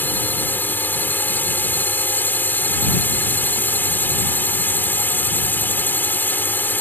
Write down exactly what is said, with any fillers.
(no speech)